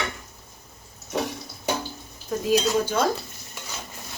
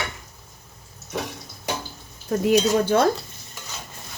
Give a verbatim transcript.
তো দিয়ে দেবো জল।